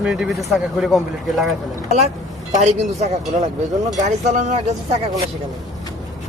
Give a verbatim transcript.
টিভিতে চাকা খুলে কমপ্লিট করে লাগাই ফেলেন, তারই কিন্তু চাকা খোলা লাগবে। এই জন্য গাড়ি চালানোর আগে চাকা খোলা শেখাবো।